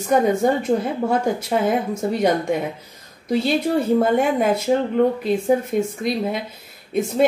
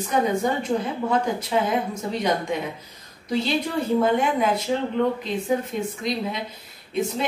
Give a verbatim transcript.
इसका रिजल्ट जो है बहुत अच्छा है, हम सभी जानते हैं। तो ये जो हिमालय नेचुरल ग्लो केसर फेस क्रीम है, इसमें